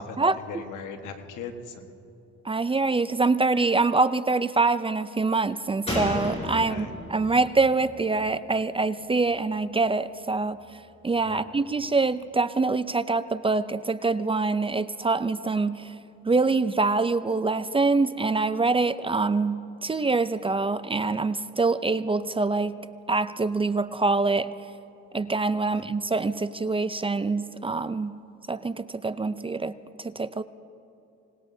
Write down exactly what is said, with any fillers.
and Well, and getting married and having kids and I hear you 'cause I'm thirty I'm I'll be thirty-five in a few months, and so I'm I'm right there with you. I I I see it and I get it. So, yeah, I Yeah. think you should definitely check out the book. It's a good one. It's taught me some really valuable lessons, and I read it, um, two years ago, and I'm still able to, like, actively recall it again when I'm in certain situations. Um, so I think it's a good one for you to to take a